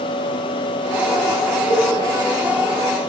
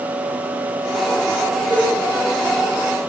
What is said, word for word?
(no speech)